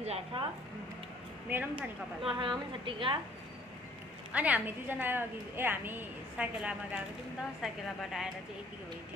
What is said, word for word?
जान्छ मेरो पनि छ नि कपाल मसँग पनि छ टिका अनि हामी दुईजना अघि ए हामी साकेलामा गएको थियौँ नि त साकेलाबाट आएर चाहिँ यतिकै भयो